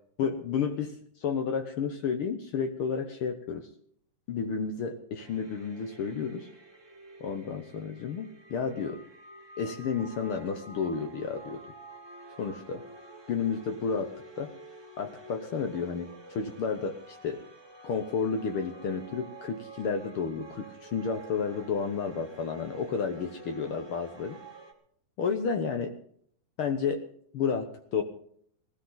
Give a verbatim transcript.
Bu, bunu biz son olarak şunu söyleyeyim. Sürekli olarak şey yapıyoruz. Birbirimize, eşimle birbirimize söylüyoruz. Ondan sonracığıma ya diyor, eskiden insanlar nasıl doğuyordu ya diyordu. Sonuçta günümüzde bu rahatlıkta artık baksana diyor, hani çocuklar da işte konforlu gebelikten ötürü kırk ikilerde doğuyor. kırk üçüncü haftalarda doğanlar var falan, hani o kadar geç geliyorlar bazıları. O yüzden yani bence bu rahatlıkta